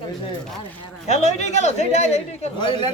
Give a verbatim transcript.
খেলো এইটাই গেল সেইটাই এইটাই গেল